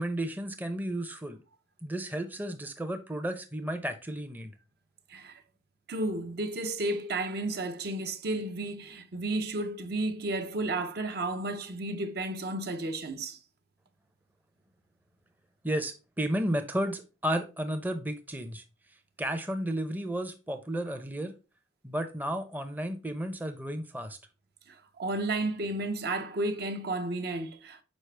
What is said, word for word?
Recommendations can be useful. This helps us discover products we might actually need. True, they just save time in searching. Still, we we should be careful after how much we depends on suggestions. Yes, payment methods are another big change. Cash on delivery was popular earlier, but now online payments are growing fast. Online payments are quick and convenient.